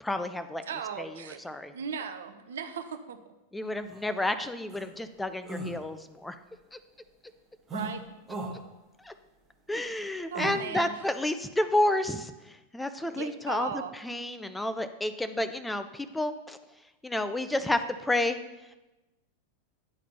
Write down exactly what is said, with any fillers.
probably have let you say Oh, you were sorry. no, no. You would have never, actually, you would have just dug in your heels more. Right? Oh, Oh, And that's man. what leads to divorce. And that's what leads It, to all the oh, pain and all the aching. But, you know, people, you know, we just have to pray